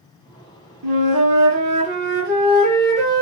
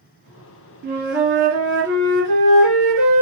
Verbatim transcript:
(no speech)